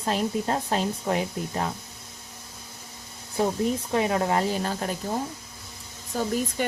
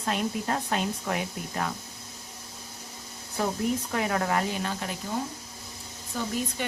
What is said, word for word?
sin theta sin square theta. So b square ஓட value என்ன கிடைக்கும்? So b square